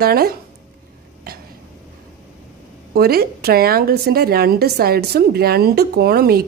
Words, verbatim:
ഇതാണ് ഒരു ട്രയാങ്കിൾസിൻ്റെ രണ്ട് സൈഡ്സും രണ്ട് കോണും